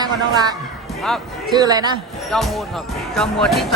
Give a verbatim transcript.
ก่อนน้องละครับชื่ออะไรนะจอมโหดครับจอมโหดที่